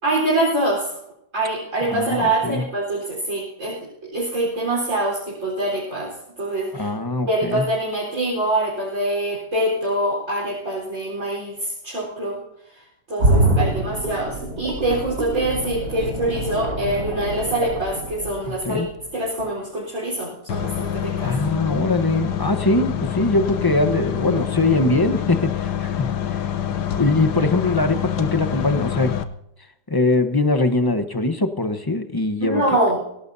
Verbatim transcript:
Hay de las dos. Hay arepas Ah, ok. saladas y arepas dulces, sí. Es, es que hay demasiados tipos de arepas. Entonces, Ah, hay ok. arepas de harina de trigo, arepas de peto, arepas de maíz, choclo. Entonces, hay demasiados. Y te justo te decir que el chorizo es una de las arepas que son las Sí. cal- que las comemos con chorizo. Son bastante ricas. Ah, órale. Ah, sí, sí, yo creo que, han de- bueno, se oyen bien. Y, por ejemplo, la arepa, ¿con qué la acompañan? O sea, eh, viene rellena de chorizo, por decir, y lleva qué. No.